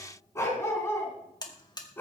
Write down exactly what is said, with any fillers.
(no speech)